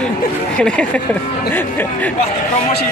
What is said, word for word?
Wah, promosi.